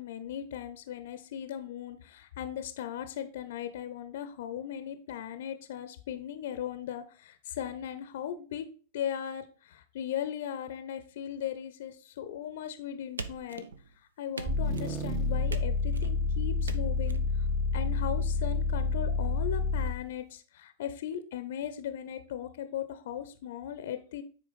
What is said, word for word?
Many times when I see the moon and the stars at the night, I wonder how many planets are spinning around the sun and how big they are really are. And I feel there is a, so much we didn't know yet. I want to understand why everything keeps moving and how sun control all the planets. I feel amazed when I talk about how small Earth is